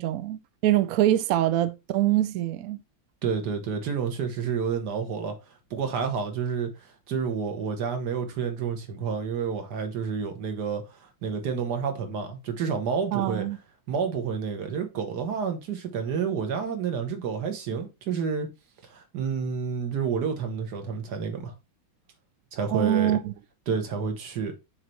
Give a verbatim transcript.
种那种可以扫的东西。对对对，这种确实是有点恼火了。不过还好，就是就是我我家没有出现这种情况，因为我还就是有那个那个电动猫砂盆嘛，就至少猫不会啊，猫不会那个。就是狗的话，就是感觉我家那两只狗还行，就是嗯，就是我遛它们的时候，它们才那个嘛，才会哦，对才会去。